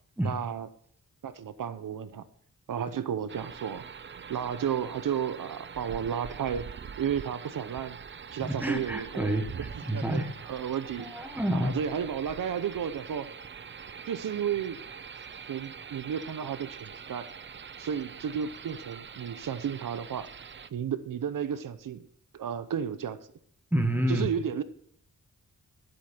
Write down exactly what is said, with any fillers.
嗯，那那怎么办？我问他，然后他就跟我讲说，然后就他就啊、呃把我拉开，因为他不想让其他小朋友呃对，有一样的明白。呃问题啊，所以他就把我拉开，他就跟我讲说，就是因为人你没有看到他的全体盖，所以这就变成你相信他的话，你的你的那个相信呃更有价值，就是嗯有点类